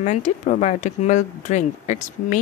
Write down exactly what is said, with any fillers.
Fermented probiotic milk drink. It's made